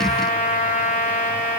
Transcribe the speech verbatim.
(no speech)